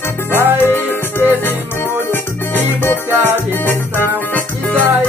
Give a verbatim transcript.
vai ser de mundo e buscar de missão.